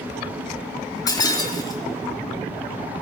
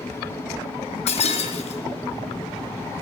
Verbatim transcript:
(no speech)